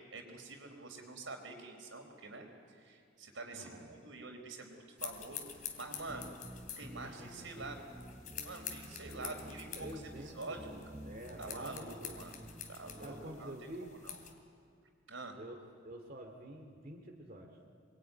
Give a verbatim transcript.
é impossível você não saber quem são, porque, né? Você tá nesse mundo e One Piece é muito famoso. Mas, mano, tem mais de, sei lá, mano, tem, sei lá, mil e poucos episódios, cara. Tá maluco, mano. Tá louco, não tem como não. Ah. Eu, eu só vi vinte episódios.